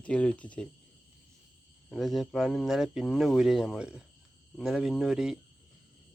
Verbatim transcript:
കുറ്റികൾ വിറ്റിട്ട്. എന്താ വെച്ചാൽ പ്ലാൻ ഇന്നലെ പിന്നെ ഊരി നമ്മൾ ഇന്നലെ പിന്നെ ഊരി